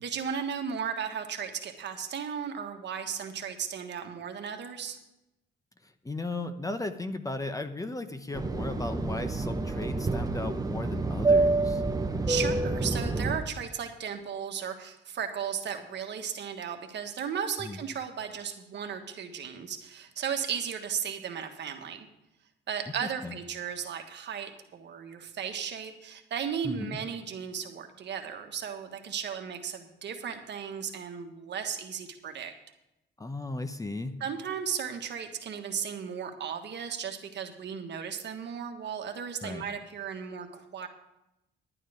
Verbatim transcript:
Did you want to know more about how traits get passed down or why some traits stand out more than others? You know, now that I think about it, I'd really like to hear more about why some traits stand out more than others. Sure. So there are traits like dimples or freckles that really stand out because they're mostly Hmm, controlled by just one or two genes. So it's easier to see them in a family. But other interesting. features like height or your face shape, they need Hmm. many genes to work together. So they can show a mix of different things and less easy to predict. Oh, I see. Sometimes certain traits can even seem more obvious just because we notice them more, while others they Right. might appear in more quiet.